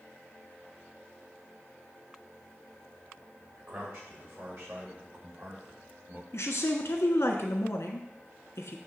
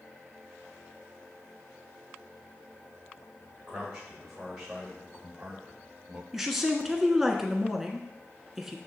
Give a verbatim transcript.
Crouched at the far side of the compartment. You shall say whatever you like in the morning, if you